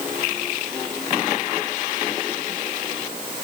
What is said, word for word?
(no speech)